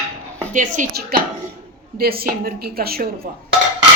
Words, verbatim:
देसी चिकन, देसी मुर्गी का शोरबा।